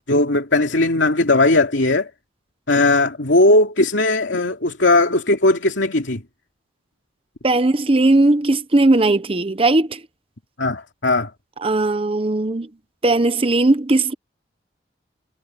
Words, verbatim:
जो पेनिसिलिन नाम की दवाई आती है, अ, वो किसने अ, उसका उसकी खोज किसने की थी? पेनिसिलिन किसने बनाई थी, राइट? हाँ हाँ। पेनिसिलिन किस